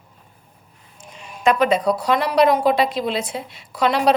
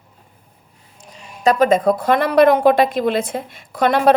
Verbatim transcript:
তারপর দেখো খ নাম্বার অঙ্কটা কি বলেছে, খ নাম্বার